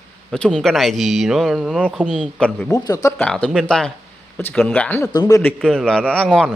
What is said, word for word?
Nói chung cái này thì nó nó không cần phải búp cho tất cả tướng bên ta, nó chỉ cần gán được tướng bên địch là đã ngon rồi.